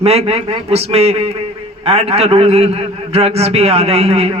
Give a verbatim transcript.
मैं उसमें ऐड करूंगी, ड्रग्स भी आ रहे हैं।